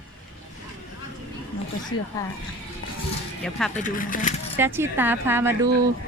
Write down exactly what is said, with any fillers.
แล้วก็เสื้อผ้าเดี๋ยวพาไปดูนะคะดาชิตาพามาดู